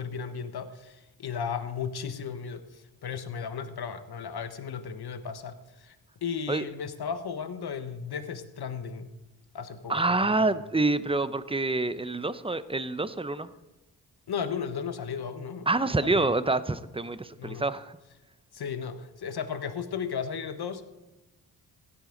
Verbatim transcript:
bien ambientado y da muchísimo miedo. Pero eso me da una... Pero a ver si me lo termino de pasar. Y Oye. me estaba jugando el Death Stranding hace poco. Ah, eh, pero porque el dos o el dos o el uno. No, el uno, el dos no ha salido aún, ¿no? Ah, no salió. Estoy muy desactualizado. Sí, no. O sea, porque justo vi que va a salir el dos